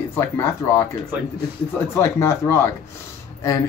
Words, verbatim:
It's like math rock. It's like it's, it's, it's like math rock, and